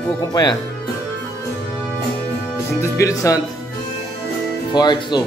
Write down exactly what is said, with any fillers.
Vou acompanhar. Sinto o Espírito Santo. Forte, slow.